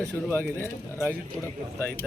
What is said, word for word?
ಶುರುವಾಗಿದೆ, ರಾಗಿ ಕೂಡ ಕೊಡ್ತಾ ಇದ್ದಾರೆ.